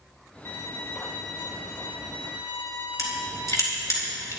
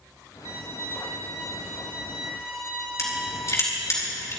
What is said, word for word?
(no speech)